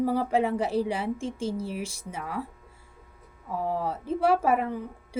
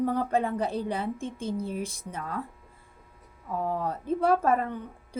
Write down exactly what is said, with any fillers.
Mga palangga ilan, ten years na. Oh, di ba parang